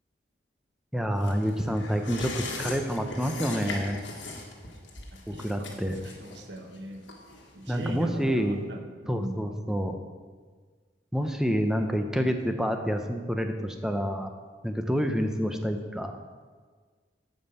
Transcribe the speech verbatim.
いやー、ゆきさん、最近ちょっと疲れ溜まってますよね。僕らって。してましたよね。なんかもし、そうそうそう。もし、なんかいっかげつでバーって休み取れるとしたら、なんかどういうふうに過ごしたいですか？